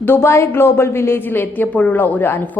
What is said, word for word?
Dubai global വില്ലേജിൽ എത്തിയപ്പോഴുള്ള ഒരു അനുഭവം